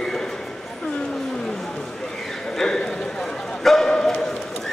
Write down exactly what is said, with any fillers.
Hmm.